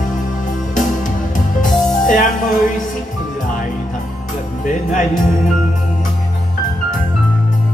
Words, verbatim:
Em ơi xích lại thật gần bên anh,